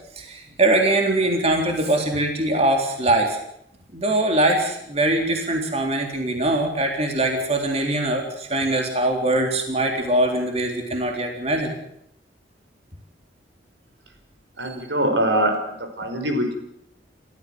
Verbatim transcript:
Here again, we encounter the possibility of life. Though life very different from anything we know, Titan is like a frozen alien Earth, showing us how birds might evolve in the ways we cannot yet imagine. And you know, uh, the finally we